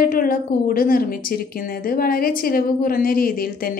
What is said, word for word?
ായിട്ടുള്ള കൂട് നിർമ്മിച്ചിരിക്കുന്നത് വളരെ ചിലവ് കുറഞ്ഞ രീതിയിൽ തന്നെ